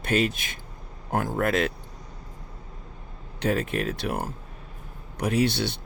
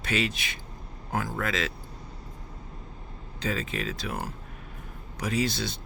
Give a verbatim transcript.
page on Reddit dedicated to him. But he's just